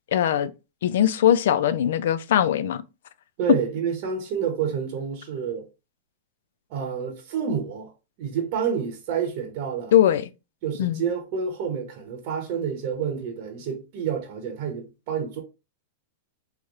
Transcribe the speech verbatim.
呃，已经缩小了你那个范围嘛。对，因为相亲的过程中是，呃，父母已经帮你筛选掉了，对，就是嗯，结婚后面可能发生的一些问题的一些必要条件，他已经帮你做。